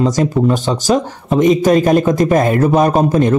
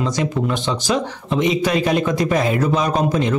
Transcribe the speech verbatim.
चाहिँ पुग्न सक्छ। अब एक तरिकाले कतिपय हाइड्रो पावर कम्पनीहरू